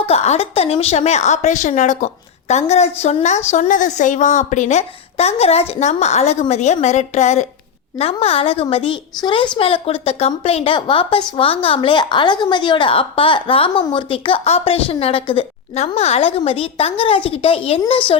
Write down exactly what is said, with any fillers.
அடுத்த நிமிஷமே ஆப்ரேஷன் நடக்கும். தங்கராஜ் சொன்னால் சொன்னதை செய்வான் அப்படின்னு தங்கராஜ் நம்ம அழகுமதியை மிரட்டுறாரு. நம்ம அழகுமதி சுரேஷ் மேலே கொடுத்த கம்ப்ளைண்ட்டை வாபஸ் வாங்காமலே அழகுமதியோட அப்பா ராமமூர்த்திக்கு ஆப்ரேஷன் நடக்குது. நம்ம அழகுமதி தங்கராஜ்கிட்ட என்ன சொல்